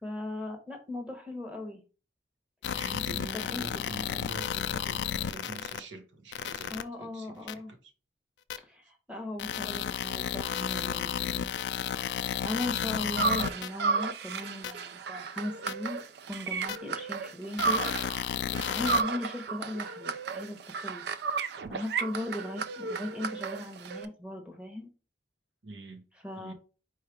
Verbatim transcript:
فلأ الموضوع حلو أوي. طَب أنتِ نفس الشركة مش عايزة آه، ت تسيب آه، آه. الشركة بس لأ هو بُص هاقول لك أنا إن شاء الله يعني ناوية كمان بتاع خمس سنين أكون جمّعت قرشين حلوين كده، وعايزة أعمل لي شركة بقى لوحدي، عايزة أستقل. أنا هافضل برضه لغاية لغاية إمتى شغّالة عند الناس برضه فاهم؟ إمم، إمم. ف